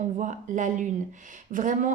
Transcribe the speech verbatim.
on voit la lune. Vraiment